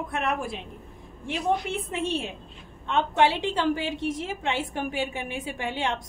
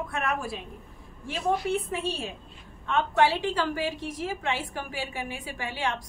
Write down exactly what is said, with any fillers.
खराब हो जाएंगे। ये वो पीस नहीं है। आप क्वालिटी कंपेयर कीजिए, प्राइस कंपेयर करने से पहले आप